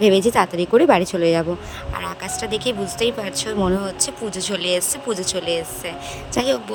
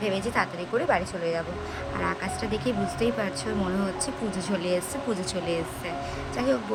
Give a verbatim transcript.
ভেবেছি তাড়াতাড়ি করে বাড়ি চলে যাব। আর আকাশটা দেখে বুঝতেই পারছো, মনে হচ্ছে পুজো চলে এসছে পুজো চলে এসছে যাই হোক